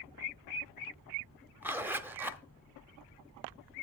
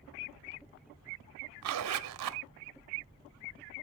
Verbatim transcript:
(no speech)